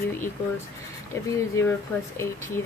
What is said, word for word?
w equals w zero plus at.